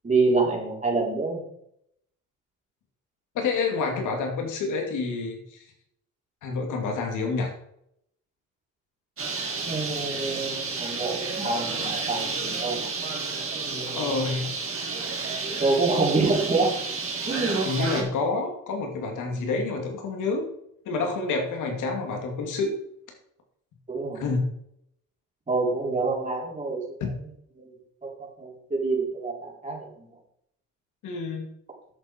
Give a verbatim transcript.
đi lại một hai lần nữa. Ơ, thế ngoài cái bảo tàng quân sự ấy thì Hà Nội còn bảo tàng gì không nhỉ? Ừm, Hà Nội còn bảo tàng gì không? Ờ, Tôi cũng không biết nữa. hình như là có có một cái bảo tàng gì đấy nhưng mà tôi cũng không nhớ. Nhưng mà nó không đẹp với hoành tráng bằng bảo tàng quân sự. Đúng rồi, tôi cũng nhớ mang máng thôi chứ cũng không, không, không chưa đi được cái bảo tàng khác ở Hà Nội. Ừ.